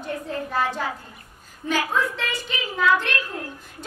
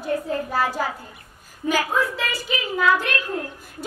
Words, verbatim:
जैसे राजा थे। मैं उस देश की नागरिक हूँ